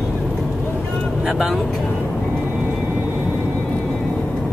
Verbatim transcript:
La banque.